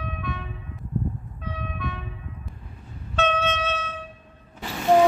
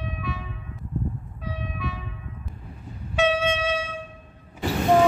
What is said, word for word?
(no speech)